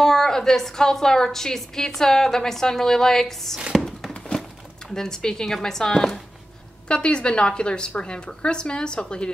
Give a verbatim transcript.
More of this cauliflower cheese pizza that my son really likes. And then speaking of my son, got these binoculars for him for Christmas. Hopefully he didn't